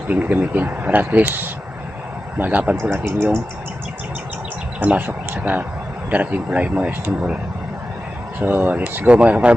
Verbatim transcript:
ating gamitin para at least magapan po natin yung namasok saka darating po lang yung mga symbol. So let's go mga kafarm.